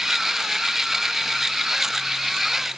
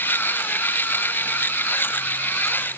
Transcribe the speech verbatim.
(no speech)